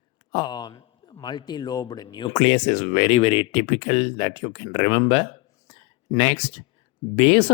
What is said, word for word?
Um, multi-lobed nucleus is very, very typical that you can remember. Next, base